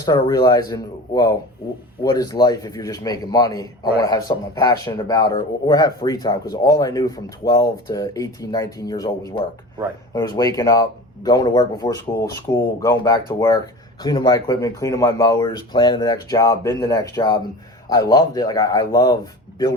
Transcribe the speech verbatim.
started realizing, well, w- what is life if you're just making money? I right. want to have something I'm passionate about, or, or have free time, because all I knew from twelve to eighteen, nineteen years old was work. Right. I was waking up, going to work before school, school, going back to work, cleaning my equipment, cleaning my mowers, planning the next job, bidding the next job, and I loved it. Like I, I love building